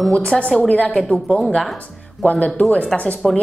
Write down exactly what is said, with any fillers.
Mucha seguridad que tú pongas, cuando tú estás exponiendo